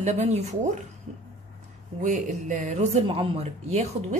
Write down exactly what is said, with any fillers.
اللبن يفور والرز المعمر ياخد وش